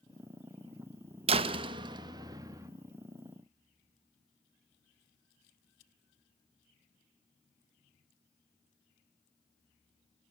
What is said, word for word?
(no speech)